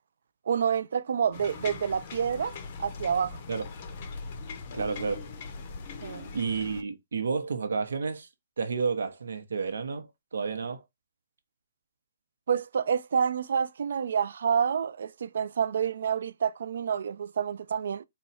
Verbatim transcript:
Uno entra como de, desde la piedra hacia abajo. Claro, claro, claro. Sí. ¿Y, y vos, tus vacaciones? ¿Te has ido de vacaciones este verano? ¿Todavía no? Pues to- este año, sabes que no he viajado, estoy pensando irme ahorita con mi novio justamente también.